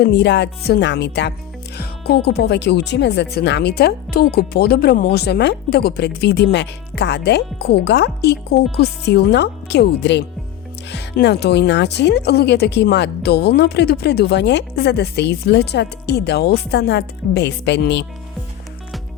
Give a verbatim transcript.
функционираат цунамите. Колку повеќе учиме за цунамите, толку подобро можеме да го предвидиме каде, кога и колку силно ќе удри. На тој начин, луѓето ќе имаат доволно предупредување за да се извлечат и да останат безбедни.